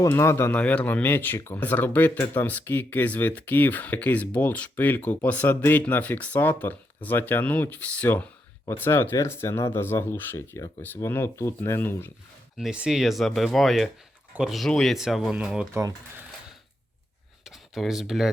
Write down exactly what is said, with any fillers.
Надо, наверное, метчиком зробити там скільки звитків, якийсь болт, шпильку, посадити на фіксатор, затягнути, все. Оце отверстие треба заглушити якось. Воно тут не нужно. Не сіє, забиває, коржується воно там. Тобто, блядь.